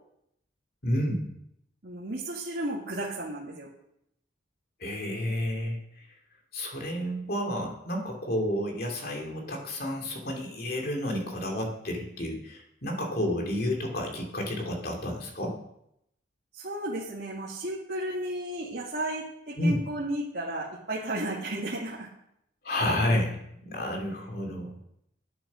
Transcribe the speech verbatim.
うん。あの、味噌汁も具沢山なんですよ。ええ、それは、なんかこう、野菜をたくさんそこに入れるのにこだわってるっていう、なんかこう理由とかきっかけとかってあったんですか？そうですね、もうシンプルに野菜って健うん。康にいいからいっぱい食べなきゃみたいな。はい、なるほど。